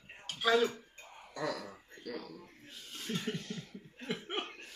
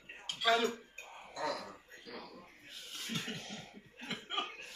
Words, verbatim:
Ayo.